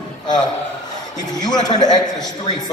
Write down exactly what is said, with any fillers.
Uh, if you want to turn to Exodus three,